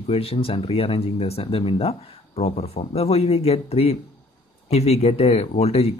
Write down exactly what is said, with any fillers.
equations and rearranging the, them in the proper form. Therefore, if we get three, if we get a voltage equation